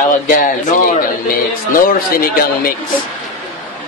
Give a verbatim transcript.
Tawag yan, no. Sinigang mix. Nor sinigang mix.